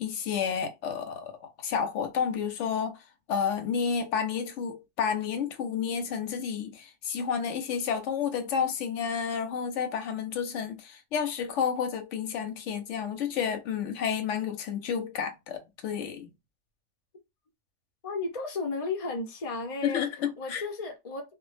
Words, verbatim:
一些呃小活动，比如说呃捏把捏土把粘土捏成自己喜欢的一些小动物的造型啊，然后再把它们做成钥匙扣或者冰箱贴，这样我就觉得嗯还蛮有成就感的，对。哇，你动手能力很强诶，我就是我